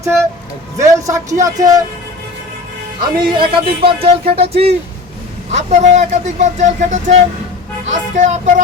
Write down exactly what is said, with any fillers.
Jail সাক্ষী আছে, আমি একাধিকবার জেল খেটেছি, আপনারা একাধিকবার জেল খেটেছেন। আজকে আপনারা